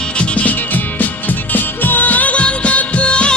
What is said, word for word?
(no speech)